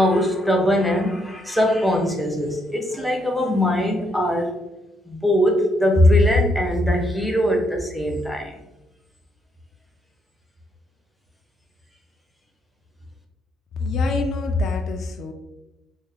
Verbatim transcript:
how stubborn and subconscious is. It's like our mind are both the villain and the hero at the same time. Yeah, you know, that is so.